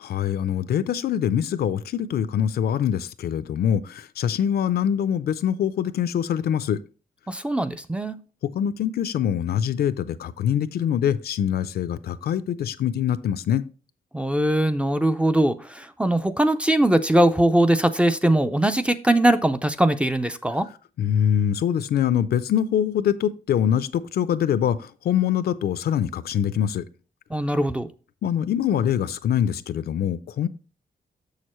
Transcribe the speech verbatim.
はい、あのデータ処理でミスが起きるという可能性はあるんですけれども、写真は何度も別の方法で検証されてます。あ、そうなんですね。他の研究者も同じデータで確認できるので、信頼性が高いといった仕組みになってますね。へえ、なるほど。あの、他のチームが違う方法で撮影しても同じ結果になるかも確かめているんですか？うーん、そうですね。あの別の方法で撮って同じ特徴が出れば、本物だとさらに確信できます。あ、なるほど。まあ、あの今は例が少ないんですけれども、今